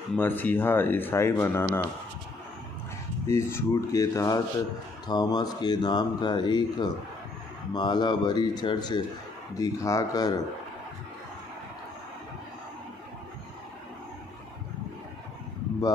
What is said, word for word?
मसीहा ईसाई बनाना। इस छूट के तहत थॉमस के नाम का एक माला बरी चर्च दिखाकर